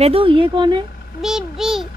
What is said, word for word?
कह दो ये कौन है? बीबी।